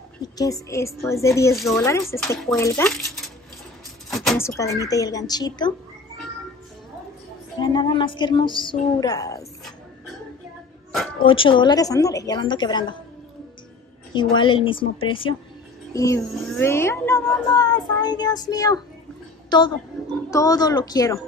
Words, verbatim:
¿Y qué es esto? Es de diez dólares. Este cuelga. Ahí tiene su cadenita y el ganchito. Vean nada más que hermosuras. ocho dólares. Ándale, ya lo ando quebrando. Igual el mismo precio. Y vean nada más. Ay, Dios mío. Todo, todo lo quiero.